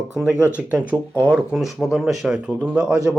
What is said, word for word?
Hakkında gerçekten çok ağır konuşmalarına şahit oldum ve acaba